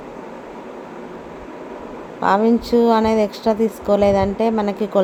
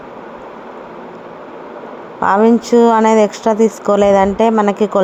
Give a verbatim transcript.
పావించు అనేది ఎక్స్ట్రా తీసుకోలేదంటే మనకి